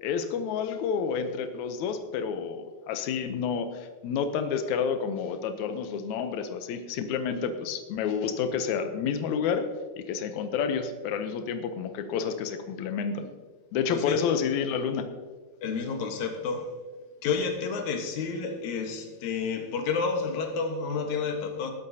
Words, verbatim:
Es como algo entre los dos, pero así no, no tan descarado como tatuarnos los nombres o así. Simplemente pues me gustó que sea el mismo lugar y que sean contrarios, pero al mismo tiempo como que cosas que se complementan. De hecho, por Sí, eso decidí la luna. el mismo concepto. Que oye, te iba a decir, este, ¿por qué no vamos al rato a una tienda de tatuajes?